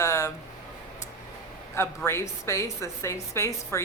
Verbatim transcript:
a, a brave space, a safe space for